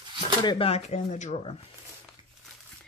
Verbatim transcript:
put it back in the drawer.